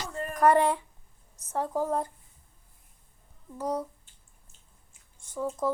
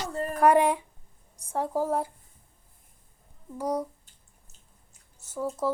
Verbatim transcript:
Kare. Sağ kollar. Bu. Sol kollar.